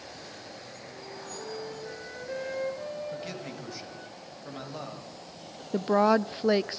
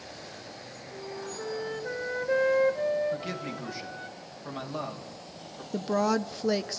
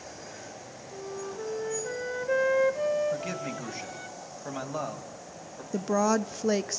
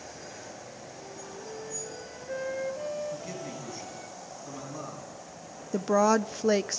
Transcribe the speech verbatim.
Forgive me, Grusha, for my love. The broad flakes